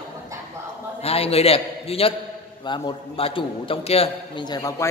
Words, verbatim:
Hai người đẹp duy nhất và một bà chủ trong kia, mình sẽ vào quay.